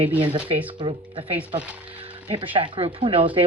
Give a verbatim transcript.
maybe in the face group, the Facebook Paper Shack group, who knows, they